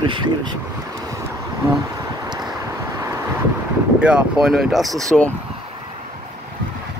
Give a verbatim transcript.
Schwierig. Ja. Ja, Freunde, das ist so